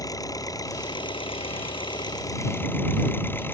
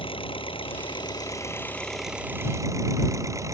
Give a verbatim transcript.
(no speech)